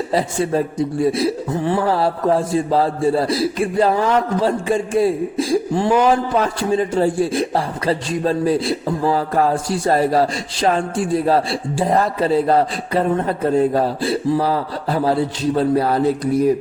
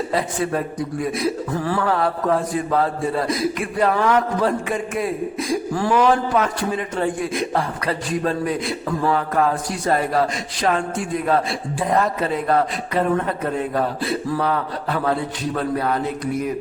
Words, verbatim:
ऐसे व्यक्ति के लिए माँ आपको आशीर्वाद दे रहा है। कृपया आंख बंद करके मौन पांच मिनट रहिए। आपका जीवन में माँ का आशीष आएगा, शांति देगा, दया करेगा, करुणा करेगा। माँ हमारे जीवन में आने के लिए